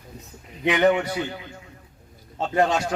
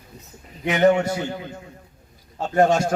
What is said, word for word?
गेल्या वर्षी आपल्या राष्ट्र